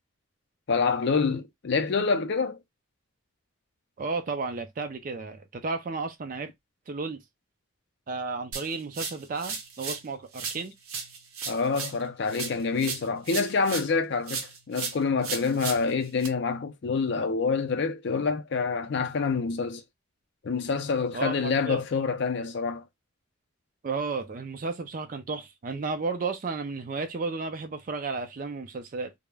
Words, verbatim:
بلعب لول، لعبت لول قبل كده. اه طبعا لعبتها قبل كده. انت تعرف انا اصلا عرفت لول آه عن طريق المسلسل بتاعها اللي هو اسمه اركين. اه اتفرجت عليه كان جميل صراحة. في ناس كتير عملت زيك على فكرة، ناس كل ما اكلمها ايه الدنيا معاكم في لول او وايلد ريفت يقول لك آه، احنا عارفينها من المسلسل. المسلسل خد اه ما اللعبة في شهرة تانية الصراحة. اه المسلسل بصراحه كان تحفه. انا برضو اصلا انا من هواياتي برضو ان انا بحب اتفرج على افلام ومسلسلات.